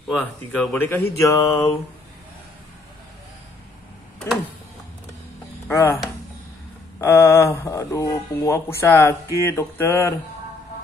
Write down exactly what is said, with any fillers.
Wah, tinggal boneka hijau. Hmm. Ah, ah, aduh, punggung aku sakit, dokter.